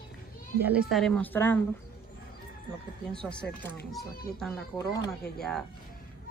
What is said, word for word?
Ya les estaré mostrando lo que pienso hacer con eso. Aquí están la corona que ya